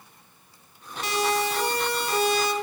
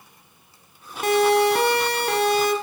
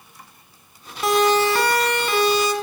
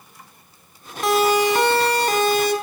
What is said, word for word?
(no speech)